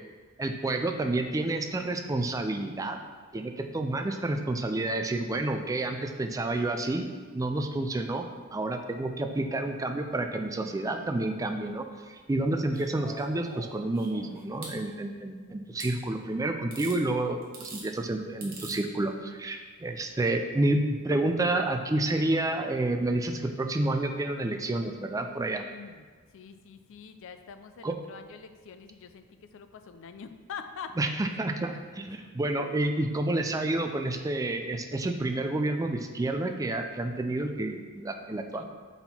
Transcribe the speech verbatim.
el pueblo también tiene esta responsabilidad, tiene que tomar esta responsabilidad de decir, bueno, ok, antes pensaba yo así, no nos funcionó, ahora tengo que aplicar un cambio para que mi sociedad también cambie, ¿no? ¿Y dónde se empiezan los cambios? Pues con uno mismo, ¿no? En, en, en tu círculo, primero contigo y luego pues, empiezas en, en tu círculo. Este, mi pregunta aquí sería, eh, me dices que el próximo año tienen elecciones, ¿verdad? Por allá. Sí, sí, sí, ya estamos en otro año de elecciones y yo sentí que solo pasó un año. Bueno, ¿y, y cómo les ha ido con este? Es, es el primer gobierno de izquierda que, ha, que han tenido el, que, la, el actual.